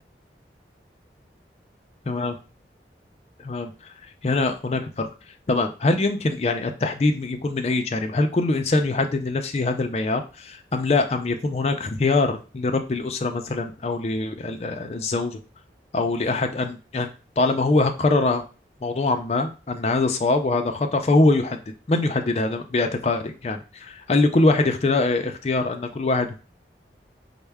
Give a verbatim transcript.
تمام، تمام. هنا هناك فرق. تمام. هل يمكن يعني التحديد يكون من أي جانب؟ هل كل إنسان يحدد لنفسه هذا المعيار أم لا؟ أم يكون هناك خيار لرب الأسرة مثلا أو للزوج أو لأحد أن يعني طالما هو قرر موضوعا ما أن هذا صواب وهذا خطأ فهو يحدد. من يحدد هذا باعتقادك يعني؟ هل لكل واحد اختيار اختيار أن كل واحد